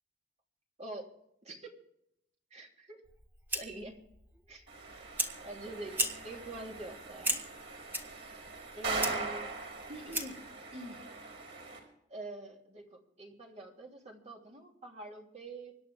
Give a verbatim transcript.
ओ सही है। अच्छा देखिए एक बार जो आता है अ, देखो एक बार क्या होता है जो संता होता है ना वो पहाड़ों पे